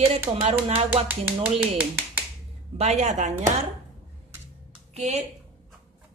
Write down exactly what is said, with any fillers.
quiere tomar un agua que no le vaya a dañar, que